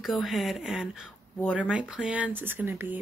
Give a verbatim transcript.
go ahead and water my plants. It's going to be